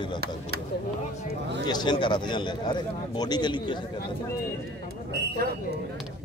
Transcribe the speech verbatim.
Question कर रहा था जान ले, अरे बॉडी के लिए क्वेश्चन कर रहा था।